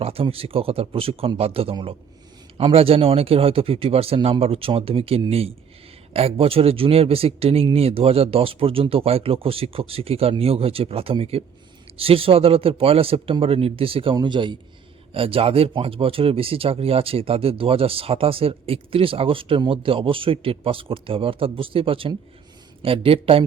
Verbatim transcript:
প্রাথমিক শিক্ষকতার প্রশিক্ষণ বাধ্যতামূলক। আমরা জানি অনেকের হয়তো ফিফটি পার্সেন্ট নাম্বার উচ্চ মাধ্যমিকে নেই। এক বছরের জুনিয়র বেসিক ট্রেনিং নিয়ে দু হাজার দশ পর্যন্ত কয়েক লক্ষ শিক্ষক শিক্ষিকার নিয়োগ হয়েছে প্রাথমিকে। শীর্ষ আদালতের পয়লা সেপ্টেম্বরের নির্দেশিকা অনুযায়ী যাদের পাঁচ বছরের বেশি চাকরি আছে তাদের দু হাজার সাতাশের একত্রিশ আগস্টের মধ্যে অবশ্যই টেট পাস করতে হবে। অর্থাৎ বুঝতেই পারছেন ডেট টাইম